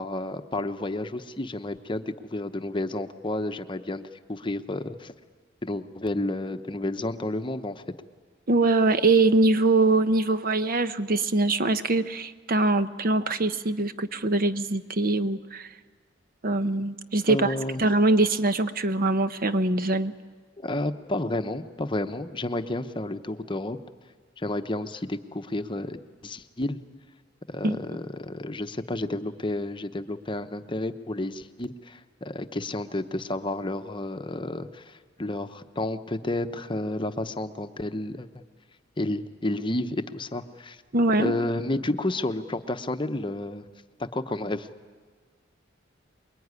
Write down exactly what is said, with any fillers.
par, par le voyage aussi. J'aimerais bien découvrir de nouveaux endroits, j'aimerais bien découvrir euh, de nouvelles, euh, de nouvelles zones dans le monde, en fait. Ouais, ouais. Et niveau, niveau voyage ou destination, est-ce que tu as un plan précis de ce que tu voudrais visiter ou euh, je sais pas, est-ce que tu as Euh, vraiment une destination que tu veux vraiment faire ou une zone? euh, Pas vraiment, pas vraiment. J'aimerais bien faire le tour d'Europe. J'aimerais bien aussi découvrir euh, des îles. Euh, je sais pas, j'ai développé, j'ai développé un intérêt pour les îles. Euh, question de, de savoir leur, euh, leur temps peut-être, euh, la façon dont elles, elles, elles vivent et tout ça. Ouais. Euh, mais du coup, sur le plan personnel, euh, t'as quoi comme rêve?